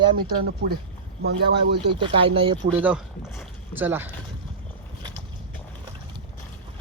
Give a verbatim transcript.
या मित्रांनो पुढे मंग्या भाई बोलतो इथे काय नाहीये पुढे जाऊ चला